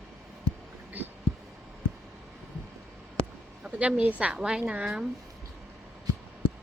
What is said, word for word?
แล้วก็จะมีสระว่ายน้ำ